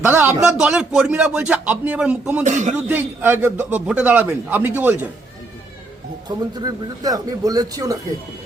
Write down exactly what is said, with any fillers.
দাদা আপনার দলের কর্মীরা বলছে আপনি এবার মুখ্যমন্ত্রীর বিরুদ্ধেই ভোটে দাঁড়াবেন, আপনি কি বলছেন? মুখ্যমন্ত্রীর বিরুদ্ধে আমি বলেছি ওনাকে